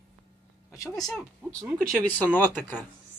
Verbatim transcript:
Deixa eu ver se... Putz, nunca tinha visto essa nota, cara.